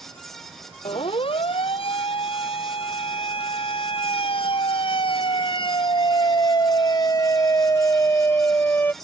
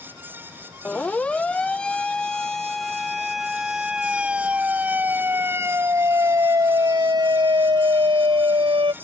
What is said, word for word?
(no speech)